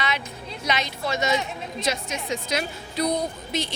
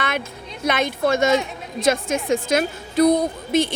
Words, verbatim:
bad light for the justice system to be